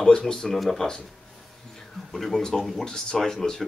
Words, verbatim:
Aber es muss zueinander passen. Und übrigens noch ein gutes Zeichen, was ich